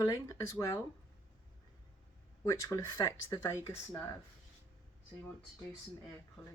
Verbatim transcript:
as well, which will affect the vagus nerve. So you want to do some ear pulling.